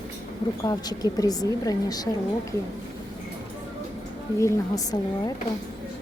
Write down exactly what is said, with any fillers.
Рукавчики призібрані, широкі, вільного силуету,